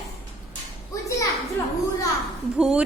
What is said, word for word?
भूरा